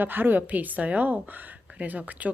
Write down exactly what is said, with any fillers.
바로 옆에 있어요. 그래서 그쪽